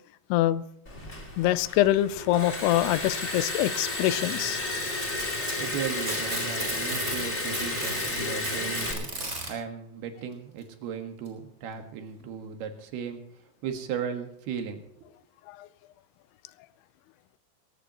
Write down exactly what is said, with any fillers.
uh, visceral form of uh, artistic ex- expressions. It really is, and I appreciate the detail you are going into. I am betting it's going to tap into that same visceral feeling.